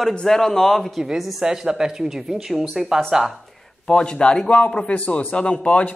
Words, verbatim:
de zero a nove, que vezes sete dá pertinho de vinte e um sem passar. Pode dar igual, professor? Se ela não pode,